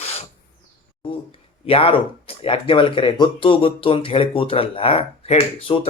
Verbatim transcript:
ಯಾರು ಯಾಜ್ಞವಲ್ಕ್ಯರೇ ಗೊತ್ತು ಗೊತ್ತು ಅಂತ ಹೇಳಿ ಕೂತ್ರಲ್ಲ, ಹೇಳ್ರಿ ಸೂತ್ರ